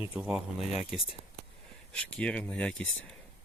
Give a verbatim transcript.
Зверніть увагу на якість шкіри, на якість